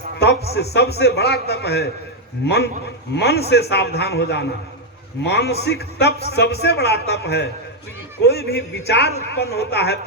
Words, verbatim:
तप से सबसे बड़ा तप है मन मन से सावधान हो जाना। मानसिक तप सबसे बड़ा तप है। कोई भी विचार उत्पन्न होता है